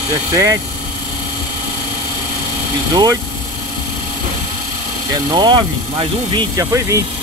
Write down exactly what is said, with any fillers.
dezessete, dezoito, dezenove, mais um vinte, já foi vinte.